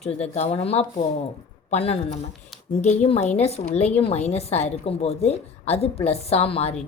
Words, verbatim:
So இதை கவனமாக போ பண்ணணும். நம்ம இங்கேயும் மைனஸ் உள்ளேயும் மைனஸாக இருக்கும்போது அது ப்ளஸ்ஸாக மாறிடும்.